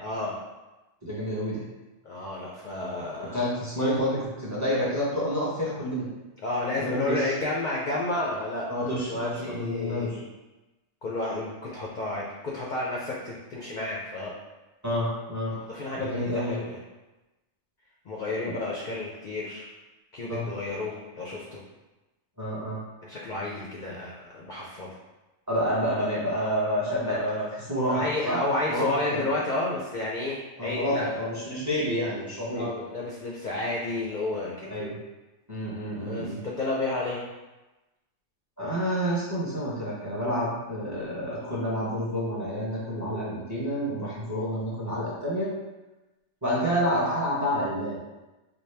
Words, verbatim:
آه. بتبقى جامد أوي دي. آه لأ ف بتاعة اسمها إيه اللي كانت بتبقى دايرة كده بتق نقف فيها كلنا. آه لازم اللي هو ونغش. اتجمّع، اتجمّع لأ آه دُش ما دُش ما عادش بننامش. كل واحد ممكن تحطها عادي، ممكن تحطها على نفْسك ت تمشي معاك ف آه، آه، مضّافين حاجات بتبقى جديدة جامدة أوي. حلوة يعني. مغيّرين بقى أشكال كتير، Cupid آه. غيّروه لو شُفته. آه، آه. كان شكله عيّل كده بحفّاضة. آه بقى بقى بقى بقى شاب بقى تحسّه مراهق عي صح؟ هو عيّل مراهق صغيّر كده. دلوقتي آه، بس يعني إيه آه عيل مراهق آه، لأ مش مش baby يعني مش رضيع. آه لابس لبس عادي اللي هو كده. أيوه. إمم، إمم، إمم، بس إمم. أنت بتلعب إيه حاليًا؟ آآ يا اسطى زي ما قُلت لك أنا بالعب أدخل نلعب volleyball مع العيال ناكل العلقة الأولى، نقوم رايحين في الأوضة ناكل العلقة التانية، وبعد كده ألع أروح ألعب بقى على اللاب.